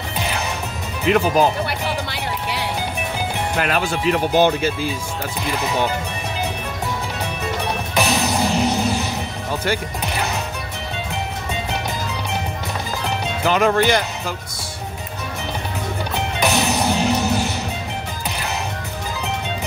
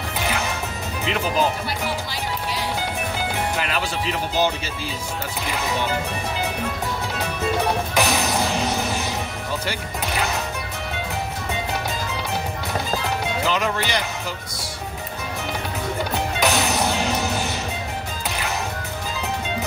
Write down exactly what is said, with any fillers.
Beautiful ball. Oh, I saw the minor again. Man, that was a beautiful ball to get these. That's a beautiful ball. I'll take it. Not over yet, folks.